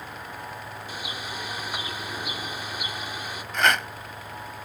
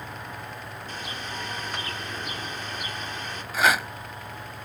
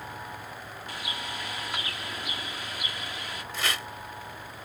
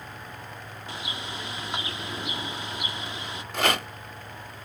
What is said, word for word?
(no speech)